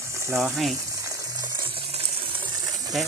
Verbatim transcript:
รอให้ได้